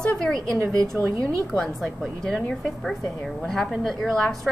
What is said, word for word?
Also very individual, unique ones, like what you did on your fifth birthday or what happened at your last